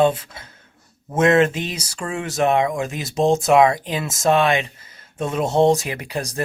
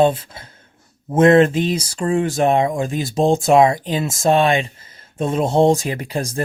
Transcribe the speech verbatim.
of where these screws are or these bolts are inside the little holes here, because this